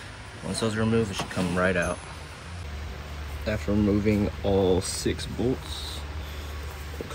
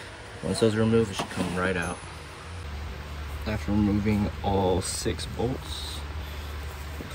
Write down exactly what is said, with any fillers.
Once those are removed, it should come right out. After removing all six bolts,